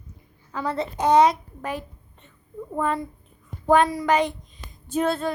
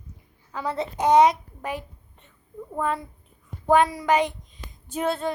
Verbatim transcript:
আমাদের এক by one one by zero